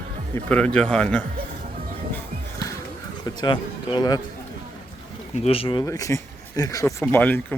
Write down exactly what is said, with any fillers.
і перевдягальня. Хоча туалет дуже великий, якщо по-маленькому.